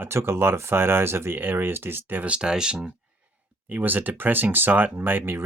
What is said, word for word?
I took a lot of photos of the area's devastation. It was a depressing sight and made me